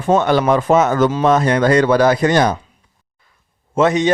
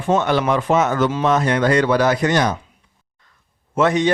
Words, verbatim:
Al-marfa' dhammah yang terakhir pada akhirnya. Wahiyya